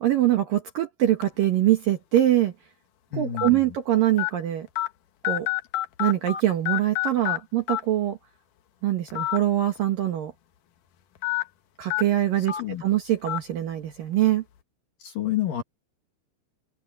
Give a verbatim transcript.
あ、でもなんかこう作ってる過程に見せて、うんうこうコメンん。トか何かで、こう、何か意見をもらえたら、またこう、なんでしょうね、フォロワーさんとの掛け合いができてそう。楽しいかもしれないですよね。そういうのは